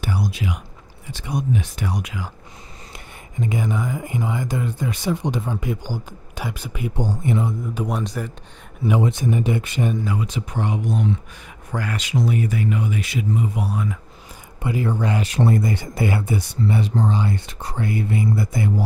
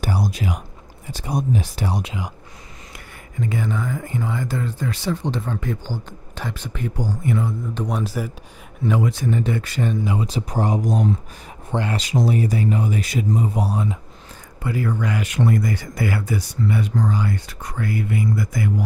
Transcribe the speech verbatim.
nostalgia. It's called nostalgia. And again, I, you know, I, there's there's several different people, types of people. You know, the, the ones that know it's an addiction, know it's a problem. Rationally, they know they should move on, but irrationally, they they have this mesmerized craving that they want.